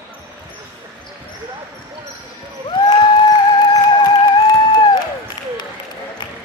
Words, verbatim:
(no speech)